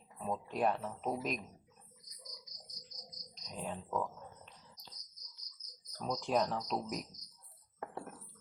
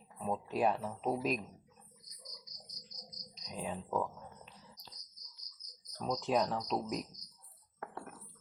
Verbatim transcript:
mutya ng tubig. Ayan po. Mutya ng tubig.